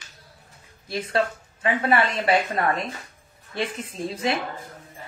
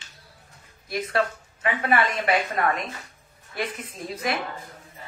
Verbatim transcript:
ये इसका फ्रंट बना लें या बैक बना लें। ये इसकी स्लीव्स हैं।